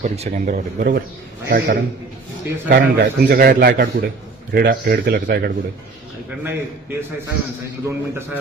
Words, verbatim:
परीक्षा केंद्रावर आहेत बरोबर. काय कारण कारण काय तुमच्या गळ्यातला आय कार्ड कुठे रेड रेड कलरचा आय कार्ड कुठे? नाही पी एस आय साहेबांचा दोन मिनिटं